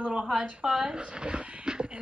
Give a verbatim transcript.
little hodgepodge.